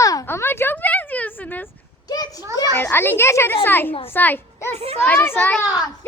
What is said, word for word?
Ama çok benziyorsunuz. Geç. Evet, Ali geç hadi say. Say. Hadi say.